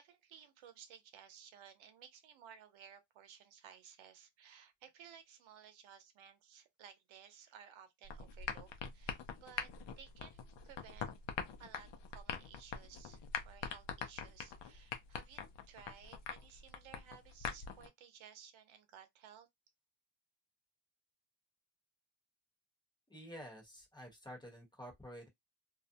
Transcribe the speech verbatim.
Definitely improves digestion and makes me more aware of portion sizes. I feel like small adjustments like this are often overlooked, but they can prevent a lot of common issues or health issues. Have you tried any similar habits to support digestion and gut health? Yes, I've started incorporating